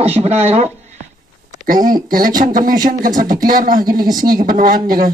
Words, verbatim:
बनाए रो कई election commission kan sa declare na hagin singi gibanuan niya